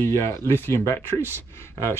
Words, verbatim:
the uh, lithium batteries. Uh,